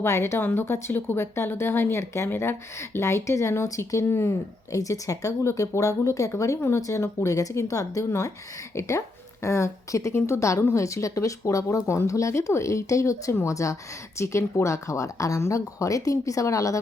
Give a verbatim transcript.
বাইরেটা অন্ধকার ছিল, খুব একটা আলো দেওয়া হয়নি, আর ক্যামেরার লাইটে যেন চিকেন এই যে ছ্যাঁকাগুলোকে পোড়াগুলোকে একবারেই মনে হচ্ছে যেন পুড়ে গেছে, কিন্তু আদৌ নয়। এটা খেতে কিন্তু দারুণ হয়েছিল, একটা বেশ পোড়া পোড়া গন্ধ লাগে, তো এইটাই হচ্ছে মজা চিকেন পোড়া খাওয়ার। আর আমরা ঘরে তিন পিস আবার আলাদা